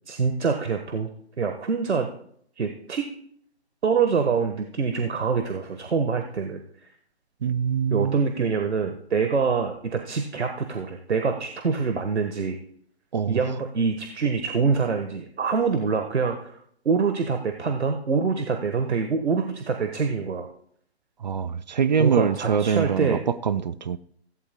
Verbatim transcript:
진짜 그냥 동 그냥 혼자 이렇게 틱 떨어져 나온 느낌이 좀 강하게 들었어, 처음 할 때는. 이게 어떤 음. 느낌이냐면은 내가 일단 집 계약부터 그래. 내가 뒤통수를 맞는지 이 어. 양반 이 집주인이 좋은 사람인지 아무도 몰라. 그냥 오로지 다 내 판단, 오로지 다 내 선택이고 오로지 다 내 책임인 거야. 아, 책임을 뭔가 져야 자취할 된다는 때 압박감도 또.